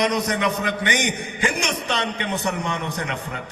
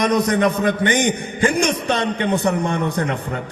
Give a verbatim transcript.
मुसलमानों से नफरत नहीं, हिंदुस्तान के मुसलमानों से नफरत।